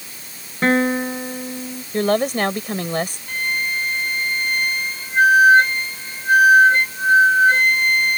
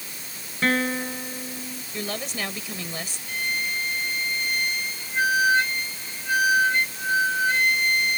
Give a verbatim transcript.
Your love is now becoming less